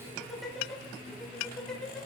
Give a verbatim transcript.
(no speech)